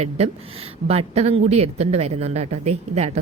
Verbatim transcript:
ബ്രെഡും ബട്ടറും കൂടി എടുത്തുകൊണ്ട് വരുന്നുണ്ട് കേട്ടോ. അതെ ഇതാട്ടോ